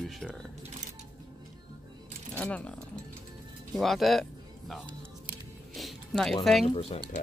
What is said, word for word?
Sure. I don't know. You want it? No. Not your thing? one hundred percent